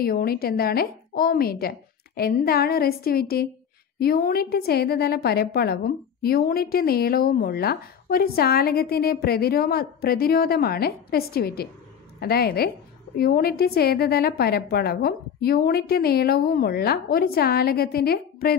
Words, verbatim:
Unit എന്താണ്? ഓംമീറ്റർ. എന്താണ് റെസ്റ്റിവിറ്റി? Unit ഛേദതല പരപ്പളവും unit നീളവുമുള്ള ഒരു ചാലകത്തിൻ്റെ പ്രതിരോധ പ്രതിരോധമാണ് റെസ്റ്റിവിറ്റി. അതായത് യൂണിറ്റ് ഛേദതല പരപ്പളവും യൂണിറ്റ് നീളവുമുള്ള ഒരു ചാലകത്തിൻ്റെ